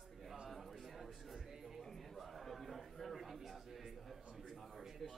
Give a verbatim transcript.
But we don't care about this, so it's not very efficient.